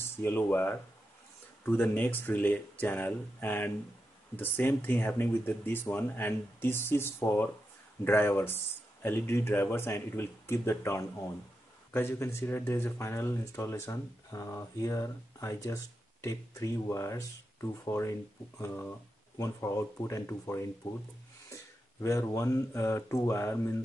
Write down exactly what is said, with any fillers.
yellow wire to the next relay channel, and the same thing happening with the, this one, and this is for drivers, L E D drivers, and it will keep the turn on. Guys, you can see that there is a final installation. Uh, here I just take three wires, two for input, uh, one for output and two for input, where one uh, two wire means